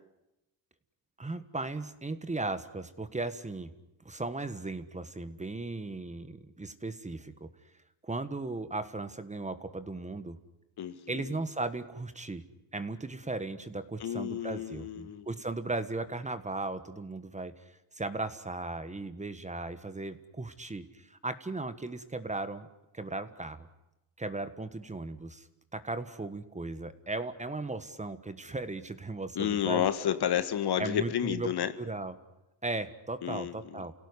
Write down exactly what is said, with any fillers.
Rapaz, entre aspas, porque assim, só um exemplo assim bem específico. Quando a França ganhou a Copa do Mundo, eles não Uhum. sabem curtir. É muito diferente da curtição do Brasil. Hum. Curtição do Brasil é carnaval, todo mundo vai se abraçar e beijar e fazer curtir. Aqui não, aqui eles quebraram quebraram carro, quebraram ponto de ônibus, tacaram fogo em coisa. É uma é uma emoção que é diferente da emoção do Brasil. Nossa, parece um É ódio muito nível reprimido, né? cultural. É, total, Uhum. total.